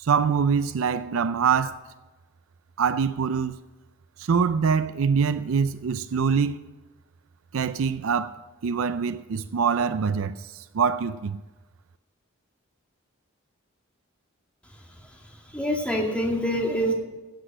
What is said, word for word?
Some movies like Brahmastra, Adipurush showed that Indian is slowly catching up even with smaller budgets. What do you think? Yes, I think there is